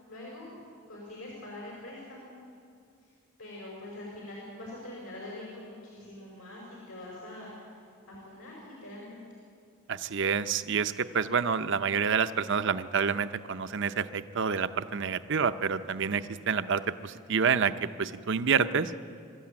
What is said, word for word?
Luego consigues pagar el préstamo, pero pues al final vas a terminar debiendo muchísimo más y te vas a a funar, literalmente. Así es. Y es que, pues, bueno, la mayoría de las personas lamentablemente conocen ese efecto de la parte negativa, pero también existe en la parte positiva en la que, pues, si tú inviertes